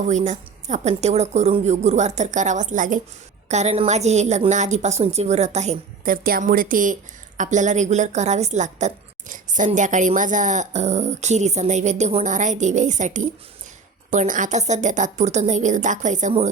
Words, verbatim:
होईना आपण तेवढं करून घेऊ. गुरुवार तर करावाच लागेल, कारण माझे हे लग्न आधीपासूनचे व्रत आहे, तर त्यामुळे ते आपल्याला रेग्युलर करावेच लागतात. संध्याकाळी माझा खिरीचा नैवेद्य होणार आहे देवाईसाठी, पण आता सध्या तात्पुरतं नैवेद्य दाखवायचा म्हणून